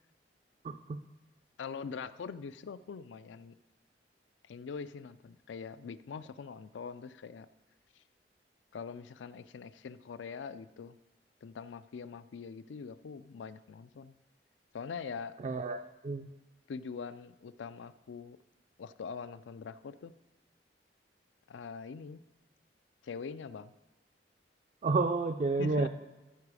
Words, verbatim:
Kalau drakor justru aku lumayan enjoy sih nonton. Kayak Big Mouth aku nonton, terus kayak kalau misalkan action action Korea gitu tentang mafia mafia gitu juga aku banyak nonton. Soalnya ya Uh, tujuan utama aku waktu awal nonton drakor tuh uh, ini ceweknya bang. oh, ceweknya.